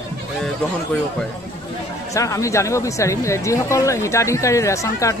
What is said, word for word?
গ্ৰহণ কৰিব পাৰে। স্যাৰ আমি জানিব বিচাৰিম যিসকল হিতাধিকাৰী ৰেচন কাৰ্ড